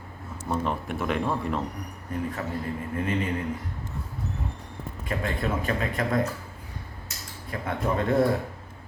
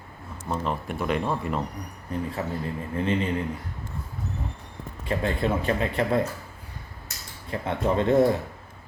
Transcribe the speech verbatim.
มึงเอาเป็นตัวใดเนาะพี่น้องนี่นี่ครับนี่นี่นี่นี่นี่แคปไปแคปน้องแคปไปแคปไปแคปหน้าจอไปเด้อ